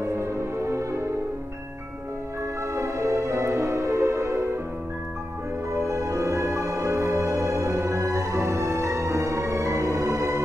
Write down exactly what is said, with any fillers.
(no speech)